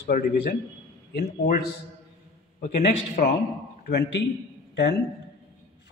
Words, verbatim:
per division in volts. Okay, next from twenty, ten,